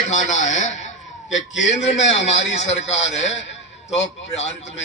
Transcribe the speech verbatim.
दिखाना है कि केंद्र में हमारी सरकार है तो प्रांत में